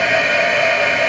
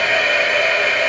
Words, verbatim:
(no speech)